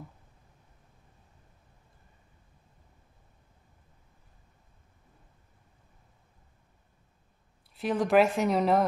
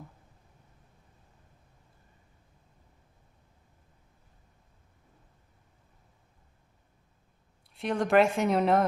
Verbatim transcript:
Feel the breath in your nose.